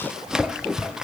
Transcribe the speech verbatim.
(no speech)